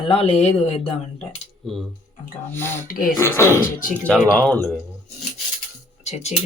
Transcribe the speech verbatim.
అల్లం లేదు వేద్దామంటే ఇంకా అన్న ఒట్టిగా వేసేసి చర్చికి చర్చికి